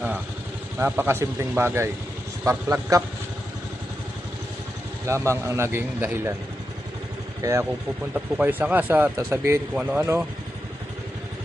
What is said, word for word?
Ah, napakasimpleng bagay. Spark plug cap lamang ang naging dahilan. Kaya kung pupunta po kayo sa kasa at sasabihin kung ano-ano,